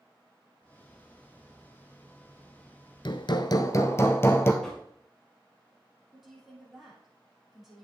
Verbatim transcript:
What do you think of that? Continue